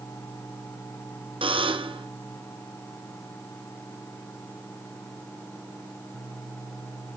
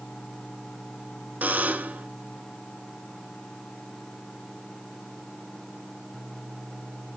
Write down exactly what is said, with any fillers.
(no speech)